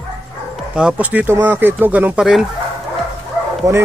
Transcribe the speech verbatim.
Tapos dito mga kaitlog, ganun pa rin. Kung ano